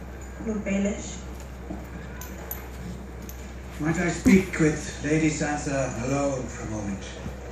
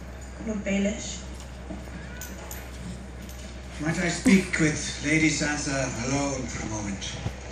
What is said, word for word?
Lord Baelish. Might I speak with Lady Sansa alone for a moment?